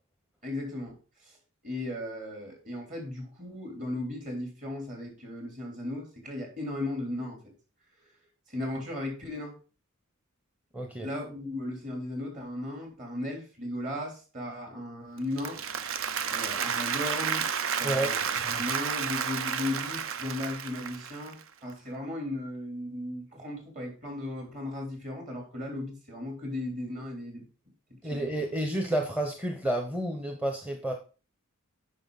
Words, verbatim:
Exactement. Et heu et en fait, du coup, dans le Hobbit, la différence avec, heu, Le Seigneur des Anneaux, c'est que là, il y a énormément de nains, en fait. C'est une aventure avec que des nains. OK. Là où, heu, Le Seigneur des Anneaux, tu as un nain, tu as un elfe, Legolas, tu as un humain, heu, Aragorn, Ouais. heu, un nain, des des des hobbits, Gandalf le magicien. Enfin, c'est vraiment une, heu, une grande troupe avec plein de plein de races différentes, alors que là, le Hobbit, c'est vraiment que des des nains et des des des petits Et gens, quoi. et et juste la phrase culte là: «Vous ne passerez pas».